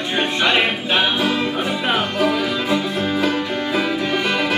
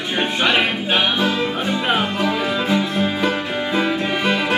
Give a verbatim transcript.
Shut him down.